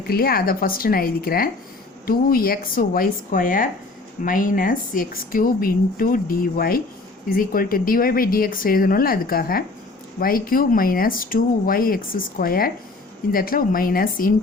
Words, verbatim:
இல்லையா, அதை ஃபஸ்ட்டு நான் எழுதிக்கிறேன். Two X Y square minus X cube into dy is equal to dy by dx எழுதணும்ல, அதுக்காக y cube minus two y x square இந்த இடத்துல minus